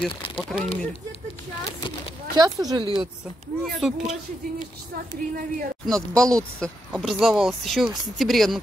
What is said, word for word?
По крайней мере. Час, час уже льется. Нет, супер. Больше, Денис, часа три, наверное. У нас болотце образовалось еще в сентябре.